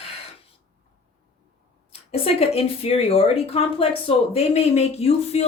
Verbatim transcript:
it's like an inferiority complex. So they may make you feel